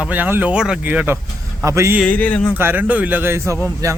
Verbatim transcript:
അപ്പോൾ ഞങ്ങൾ ലോഡ് ഇറക്കി കേട്ടോ. അപ്പോൾ ഈ ഏരിയയിലെങ്ങും കറണ്ടും ഇല്ല ഗൈസ്. അപ്പം ഞങ്ങൾ